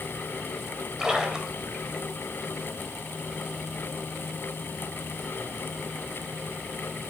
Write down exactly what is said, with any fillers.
(no speech)